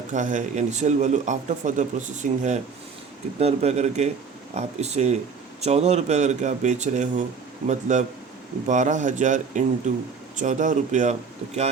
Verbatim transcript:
रखा है, यानी cell value after further processing है कितना रुपये करके, आप इसे चौदह रुपये करके आप बेच रहे हो, मतलब बारह हज़ार इंटू चौदह रुपया, तो क्या